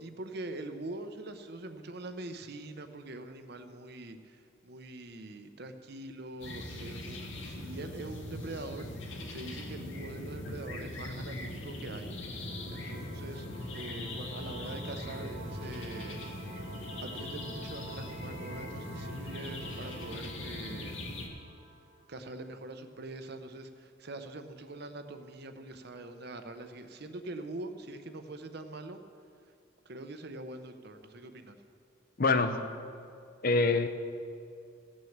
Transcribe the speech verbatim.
Y porque el búho se le asocia mucho con la medicina, porque es un animal muy, muy tranquilo. Eh, si bien es un depredador, se dice que el búho es uno de los depredadores más analíticos que hay. Entonces, eh, cuando a la hora de cazar se atiende mucho a lastimar órganos sensibles para poder eh, cazarle mejor a su presa. Entonces, se asocia mucho con la anatomía porque sabe dónde agarrarla. Así que siento que el búho, si es que no fuese tan malo, creo que sería buen doctor. No sé qué opinas. Bueno, eh,